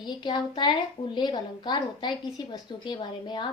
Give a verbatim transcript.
ये क्या होता है? उल्लेख अलंकार होता है किसी वस्तु के बारे में आप